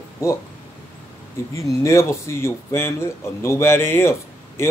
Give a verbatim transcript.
book. If you never see your family or nobody else